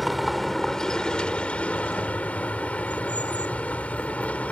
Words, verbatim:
(no speech)